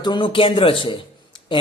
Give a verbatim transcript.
વર્તુળનું કેન્દ્ર છે